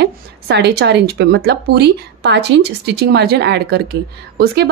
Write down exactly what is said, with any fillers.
साढ़े चार इंच पे, मतलब पूरी पाँच इंच स्टिचिंग मार्जिन ऐड करके। उसके